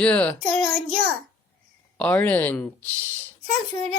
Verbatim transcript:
Turuncu. Orange. Sen söyle.